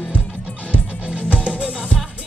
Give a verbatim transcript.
(no speech)